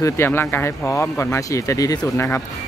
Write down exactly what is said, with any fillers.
คือเตรียมร่างกายให้พร้อมก่อนมาฉีดจะดีที่สุดนะครับ